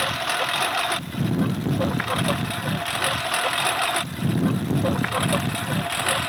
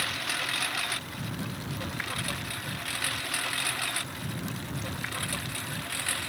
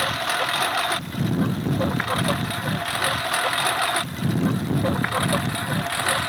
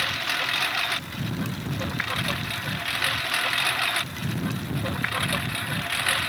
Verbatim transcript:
(no speech)